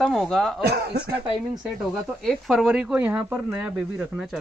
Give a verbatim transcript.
खत्म होगा और इसका टाइमिंग सेट होगा तो एक फरवरी को यहाँ पर नया बेबी रखना चालू